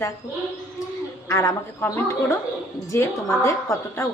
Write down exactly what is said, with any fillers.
দেখো আর আমাকে কমেন্ট করো যে তোমাদের কতটা